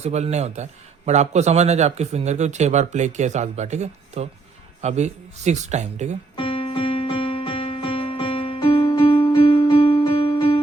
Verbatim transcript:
Possible नहीं होता है, बट आपको समझना चाहिए आपके फिंगर को छः बार प्ले किया सात बार, ठीक है। तो अभी सिक्स टाइम, ठीक है।